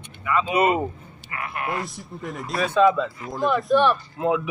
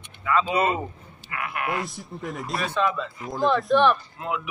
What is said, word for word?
Tá bom. Vou ensinar um pene aqui. Modop. Modop.